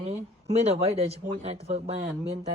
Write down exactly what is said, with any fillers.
miền ở vậy để cho môi ai thơ bàn miền ta